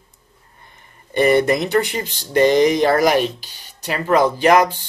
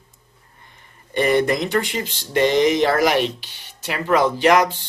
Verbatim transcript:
Uh, the internships, they are like temporal jobs